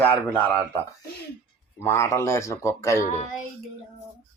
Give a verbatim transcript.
చార్మినార్ అంట మాటలు నేర్చిన కుక్క ఈడు